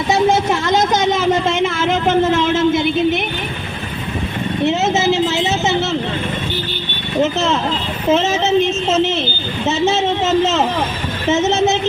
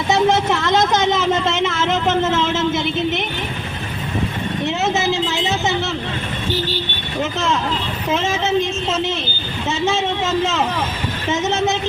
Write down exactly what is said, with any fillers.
గతంలో చాలా సార్లు ఆమె పైన ఆరోపణలు రావడం జరిగింది. ఈరోజు దాన్ని మహిళా సంఘం ఒక పోరాటం తీసుకొని ధర్నా రూపంలో ప్రజలందరికీ